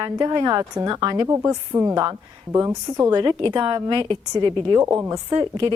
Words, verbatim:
kendi hayatını anne babasından bağımsız olarak idame ettirebiliyor olması gerekiyor.